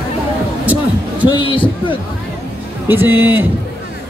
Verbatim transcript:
자, 저희 십 분 이제